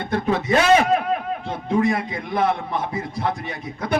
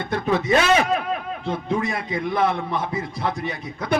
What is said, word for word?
जो दुनिया के लाल महावीर झाझड़िया के कत्ल